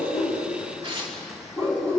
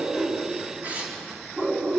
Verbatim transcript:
(no speech)